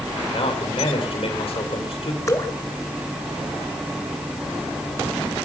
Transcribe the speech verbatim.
Now I can manage to make myself understood.